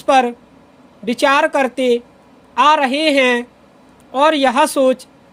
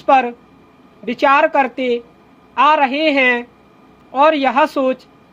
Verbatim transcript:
पर विचार करते आ रहे हैं और यह सोच